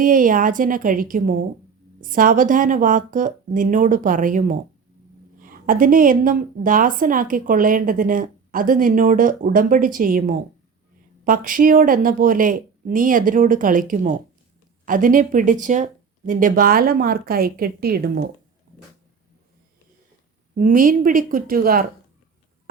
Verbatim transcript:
യാചന കഴിക്കുമോ, സാവധാന വാക്ക് നിന്നോട് പറയുമോ? അതിനെ എന്നും ദാസനാക്കിക്കൊള്ളേണ്ടതിന് അത് നിന്നോട് ഉടമ്പടി ചെയ്യുമോ? പക്ഷിയോടെന്ന പോലെ നീ അതിനോട് കളിക്കുമോ? അതിനെ പിടിച്ച് നിന്റെ ബാലമാർക്കായി കെട്ടിയിടുമോ? മീൻപിടിക്കുറ്റുകാർ